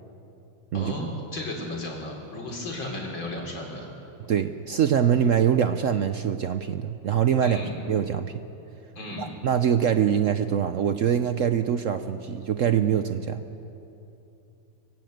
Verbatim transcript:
嗯，哦，这个怎么讲呢？如果四扇门里面有两扇门，对，四扇门里面有两扇门是有奖品的，然后另外两扇没有奖品。那嗯，那这个概率应该是多少呢？我觉得应该概率都是二分之一，就概率没有增加。